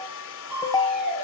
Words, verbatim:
(no speech)